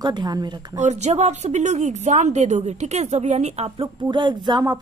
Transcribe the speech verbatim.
आपका ध्यान में रखना। और जब आप सभी लोग एग्जाम दे दोगे, ठीक है, जब यानी आप लोग पूरा एग्जाम आप